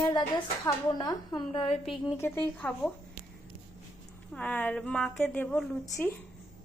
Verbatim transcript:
রাজেশ খাবো না, আমরা ওই পিকনিকেতেই খাবো। আর মাকে দেব লুচি।